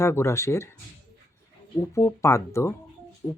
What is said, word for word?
পিথাগোরাসের উপপাদ্য